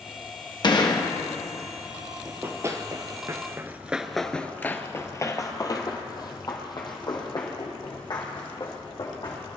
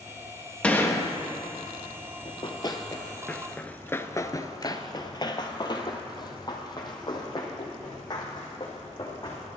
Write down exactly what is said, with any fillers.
(no speech)